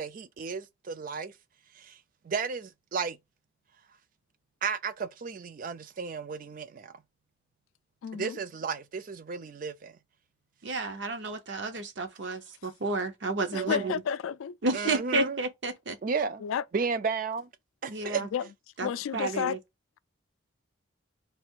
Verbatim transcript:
that he is the life, that is like, I, I completely understand what he meant now. Mm-hmm. This is life. This is really living. Yeah, I don't know what the other stuff was before. I wasn't living. Mm-hmm. Yeah, yep. Being bound. Yeah. Yep. Once you decide